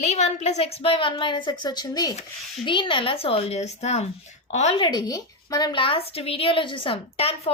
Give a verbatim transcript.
మళ్ళీ one plus X by one minus X వచ్చింది. దీన్ని ఎలా సాల్వ్ చేస్తాం? ఆల్రెడీ మనం లాస్ట్ వీడియోలో చూసాం. tan